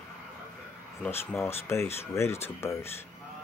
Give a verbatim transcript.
in a small space, ready to burst.